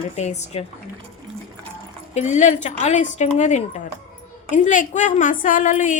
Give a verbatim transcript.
Taste పిల్లలు చాలా ఇష్టంగా తింటారు. ఇందులో ఎక్కువ మసాలాలు